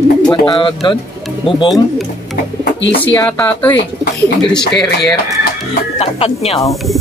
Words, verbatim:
Ang tawag doon? Bubong? Easy ata to eh. English carrier. Takad niya oh.